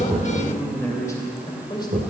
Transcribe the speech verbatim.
Please look